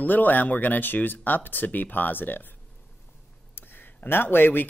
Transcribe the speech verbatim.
Little m, we're going to choose up to be positive. And that way we